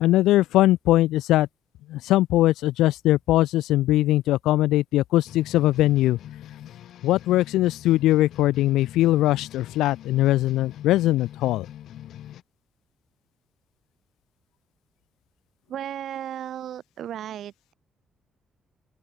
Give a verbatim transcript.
Another fun point is that some poets adjust their pauses and breathing to accommodate the acoustics of a venue. What works in a studio recording may feel rushed or flat in a resonant, resonant hall. Well, right.